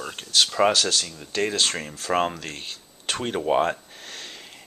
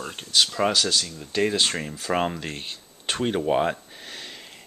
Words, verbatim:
It's processing the data stream from the Tweetawatt